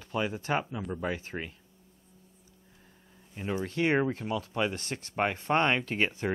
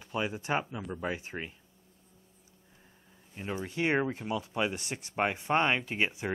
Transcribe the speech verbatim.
multiply the top number by three. And over here we can multiply the six by five to get thirty.